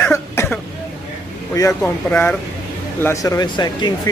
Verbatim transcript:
voy a comprar la cerveza Kingfish.